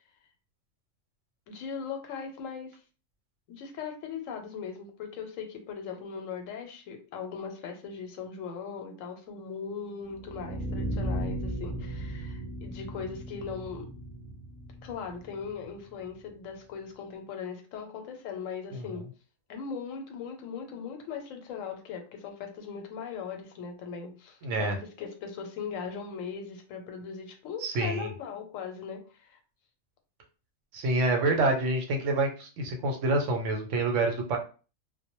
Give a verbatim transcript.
De locais mais descaracterizados mesmo, porque eu sei que, por exemplo, no Nordeste, algumas festas de São João e tal são muito mais tradicionais, assim, e de coisas que não. Claro, tem influência das coisas contemporâneas que estão acontecendo, mas assim, Aham. é muito, muito, muito, muito mais tradicional do que é, porque são festas muito maiores, né, também. É, Festas que as pessoas se engajam meses pra produzir, tipo um sim. carnaval quase, né? Sim, é verdade. A gente tem que levar isso em consideração mesmo. Tem lugares do país